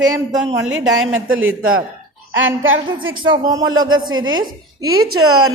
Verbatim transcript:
same thing only, dimethyl ether. And characteristics of homologous series, each uh,